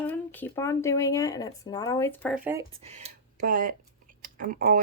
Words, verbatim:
on, keep on doing it, and it's not always perfect, but I'm always